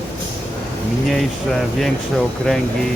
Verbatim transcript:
mniejsze, większe okręgi